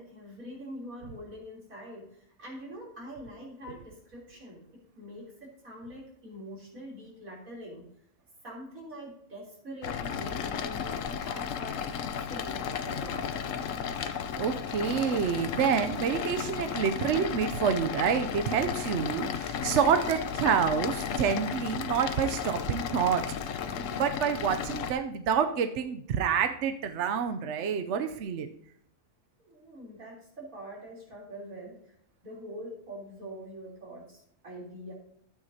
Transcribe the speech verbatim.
everything you are holding inside. And you know, I like that description. It makes it sound like emotional decluttering, something I desperately need after sitting with myself. Okay, then meditation is literally made for you, right? It helps you sort the chaos gently, not by stopping thoughts, but by watching them without getting dragged it around, right? What do you feel it? Hmm, that's the part I struggle with, the whole observe your thoughts idea.